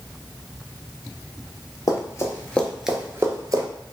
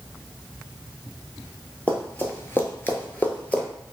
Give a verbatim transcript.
(no speech)